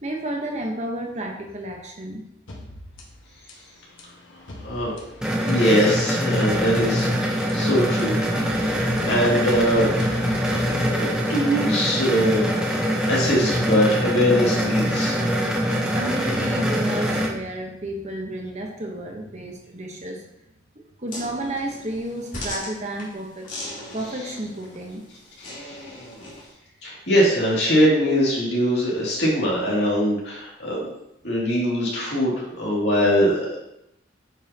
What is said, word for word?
may further empower practical action. Uh, yes, uh, that is so true. And uh, tools uh, assist but awareness leads. In areas where people bring leftover waste dishes, could normalize reuse rather than perfect, perfection cooking. Yes, uh, shared meals reduce uh, stigma around uh, reused food uh, while